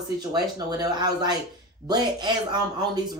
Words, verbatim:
situation or whatever. I was like, but as I'm on this